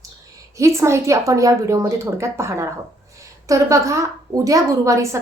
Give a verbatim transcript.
हीच माहिती आपण या व्हिडिओमध्ये थोडक्यात पाहणार आहोत. तर बघा, उद्या गुरुवारी